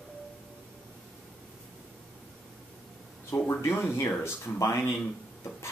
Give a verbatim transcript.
So what we're doing here is combining the